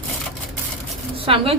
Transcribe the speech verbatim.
So I'm going